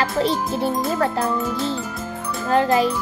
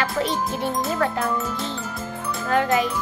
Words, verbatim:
आपको ईद के दिन ही बताऊंगी। और गाइस